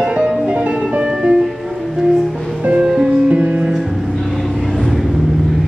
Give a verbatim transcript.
(no speech)